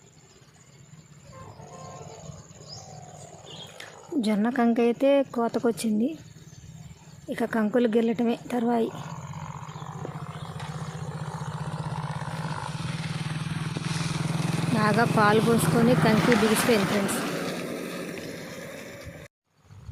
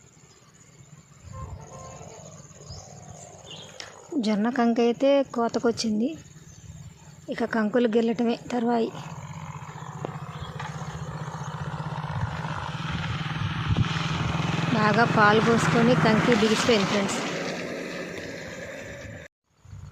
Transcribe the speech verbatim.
జొన్న కంక అయితే కోతకొచ్చింది, ఇక కంకులు గిల్లటమే తర్వాయి. బాగా పాలు పోసుకొని కంకి బిగిసిపోయింది ఫ్రెండ్స్.